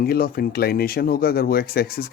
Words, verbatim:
angle of inclination होगा, अगर वो एक्स एक्सिस